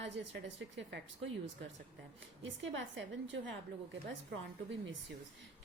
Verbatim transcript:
आज स्टैटिस्टिक्स के फैक्ट्स को यूज कर सकता है। इसके बाद सेवन जो है आप लोगों के पास प्रॉन टू बी मिसयूज।